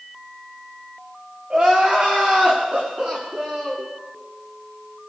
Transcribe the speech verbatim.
(no speech)